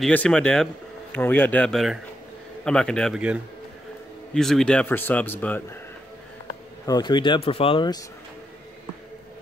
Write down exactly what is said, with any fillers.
You guys see my dab? Oh, we got dab better. I'm not gonna dab again. Usually we dab for subs, but oh, can we dab for followers?